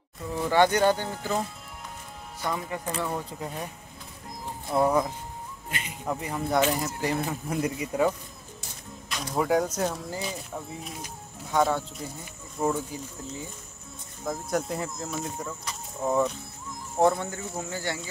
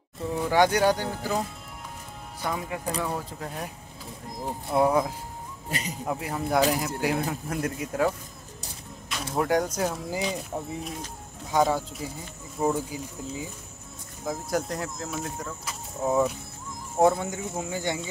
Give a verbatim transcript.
तो राधे राधे मित्रों, शाम का समय हो चुका है और अभी हम जा रहे हैं प्रेम मंदिर की तरफ। होटल से हमने अभी बाहर आ चुके हैं एक रोड के लिए, तो अभी चलते हैं प्रेम मंदिर की तरफ और और मंदिर भी घूमने जाएंगे।